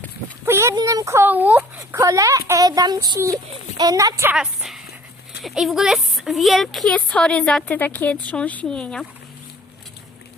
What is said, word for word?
Po jednym kołu, kole e, dam ci e, na czas. I w ogóle wielkie sorry za te takie trząśnienia.